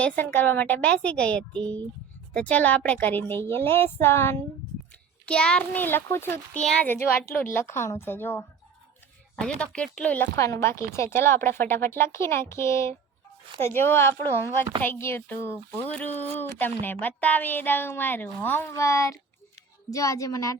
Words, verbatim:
Lesson કરવા માટે બેસી ગઈ હતી. તો ચલો આપણે કરી દઈએ લેસન. ક્યારની લખું છું ત્યાં જ હજુ આટલું જ લખવાનું છે. જો હજુ તો કેટલું લખવાનું બાકી છે. ચલો આપણે ફટાફટ લખી નાખીએ. તો જો આપણું હોમવર્ક થઈ ગયું હતું પૂરું. તમને બતાવી દઉં મારું હોમવર્ક. જો આજે મને